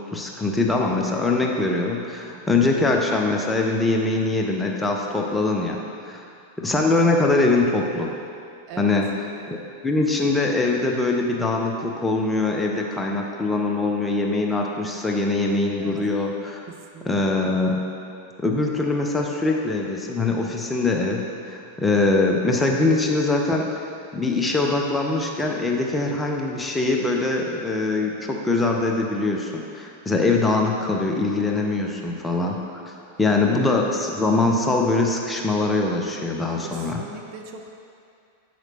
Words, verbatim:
bu sıkıntıydı ama mesela örnek veriyorum. Önceki akşam mesela evinde yemeğini yedin, etrafı topladın ya. Sen dönene kadar evin toplu. Hani Evet. gün içinde evde böyle bir dağınıklık olmuyor, evde kaynak kullanan olmuyor, yemeğin artmışsa gene yemeğin duruyor. Ee, Kesinlikle. Öbür türlü mesela sürekli evdesin. Hani ofisin de ev. Ee, mesela gün içinde zaten bir işe odaklanmışken evdeki herhangi bir şeyi böyle e, çok göz ardı edebiliyorsun. Mesela ev dağınık kalıyor, ilgilenemiyorsun falan. Yani bu da zamansal böyle sıkışmalara yol açıyor daha sonra. Kesinlikle çok